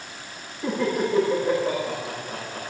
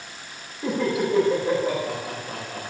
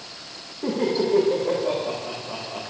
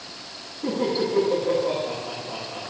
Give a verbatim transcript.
(no speech)